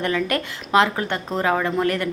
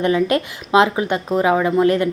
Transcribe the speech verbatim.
అంటే మార్కులు తక్కువ రావడమో లేదంటే